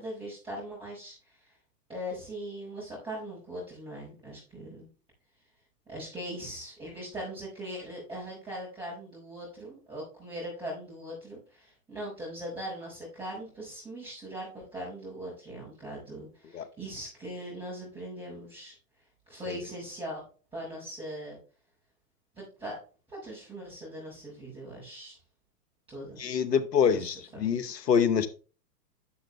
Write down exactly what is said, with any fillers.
cada vez estar uma mais, assim, uma só carne um com o outro, não é? Acho que, acho que é isso. Em vez de estarmos a querer arrancar a carne do outro, ou comer a carne do outro, não, estamos a dar a nossa carne para se misturar com a carne do outro. É um bocado yeah. isso que nós aprendemos, que foi Sim. essencial para a nossa, para, para, para a transformação da nossa vida, eu acho. Toda. E depois disso foi nas